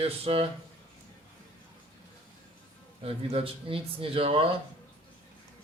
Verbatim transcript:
Jeszcze jak widać nic nie działa.